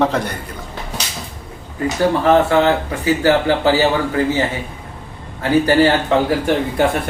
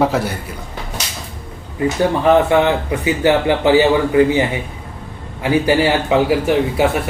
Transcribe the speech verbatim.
नका जाहीर केला. प्रीतम हा असा प्रसिद्ध आपला पर्यावरण प्रेमी आहे आणि त्याने आज पालघरच्या विकासासाठी